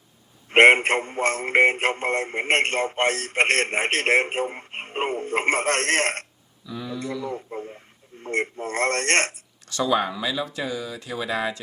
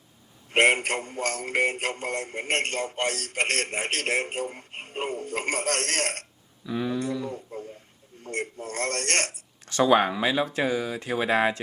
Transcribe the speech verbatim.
เดินชมวังเดินชมอะไรเหมือนเราไปประเทศไหนที่เดินชมลูกชมอะไรเงี้ยอืมลูกมืดมองอะไรเงี้ยสว่างไหมแล้วเจอเทวดา